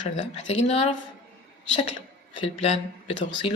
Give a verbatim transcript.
ده محتاجين نعرف شكله في البلان بتفاصيله